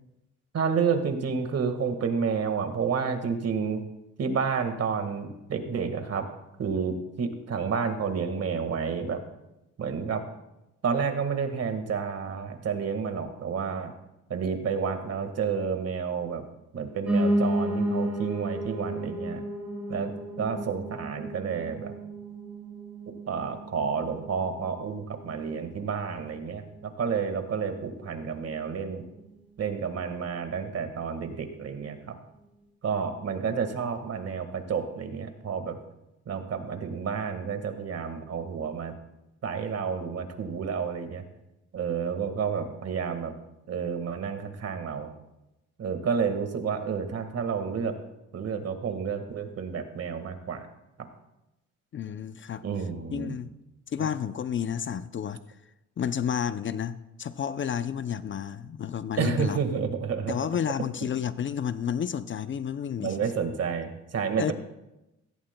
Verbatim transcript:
ถ้าเลือกจริงๆคือคงเป็นแมวอ่ะเพราะว่าจริงๆที่บ้านตอนเด็กๆอะครับคือที่ทางบ้านเขาเลี้ยงแมวไว้แบบเหมือนกับตอนแรกก็ไม่ได้แพลนจะจะเลี้ยงมันหรอกแต่ว่าพอดีไปวัดแล้วเจอแมวแบบเหมือนเป็นอืแมวจรที่เขาทิ้งไว้ที่วัดอะไรเงี้ยแล้วก็สงสารก็เลยแบบเอ่อขอหลวงพ่อก็อุ้มกลับมาเลี้ยงที่บ้านอะไรเงี้ยแล้วก็เลยเราก็เลยผูกพันกับแมวเล่น เล่นกับมันมาตั้งแต่ตอนเด็กๆอะไรเงี้ยครับก็มันก็จะชอบมาแนวประจบอะไรเงี้ยพอแบบเรากลับมาถึงบ้านก็จะพยายามเอาหัวมาไซเราหรือมาถูเราอะไรเงี้ยเออแล้วก็ก็แบบพยายามแบบเออมานั่งข้างๆเราเออก็เลยรู้สึกว่าเออถ้าถ้าเราเลือกเลือกเราคงเลือกเลือกเป็นแบบแมวมากกว่าครับอืมครับอืยิ่งมที่บ้านผมก็มีนะสามตัวมันจะมาเหมือนกันนะเฉพาะเวลาที่มันอยากมามันก็มาเล่นกับเราแต่ว่าเวลาบางทีเราอยากไปเล่นกับมันมันไม่สนใจพี่มันวิ่งหนีมันไม่สนใจใช่มันจะเออ